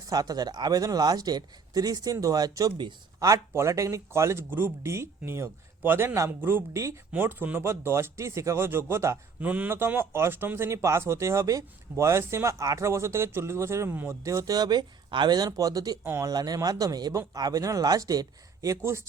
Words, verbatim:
সাত হাজার। আবেদন লাস্ট ডেট তিরিশ তিন দু হাজার চব্বিশ। আট পলিটেকনিক কলেজ গ্রুপ ডি নিয়োগ। পদের নাম গ্রুপ ডি, মোট শূন্যপদ দশটি। শিক্ষাগত যোগ্যতা ন্যূনতম অষ্টম শ্রেণী পাস হতে হবে। বয়স সীমা আঠারো বছর থেকে চল্লিশ বছরের মধ্যে হতে হবে। আবেদন পদ্ধতি অনলাইনের মাধ্যমে এবং আবেদনের লাস্ট ডেট একুশ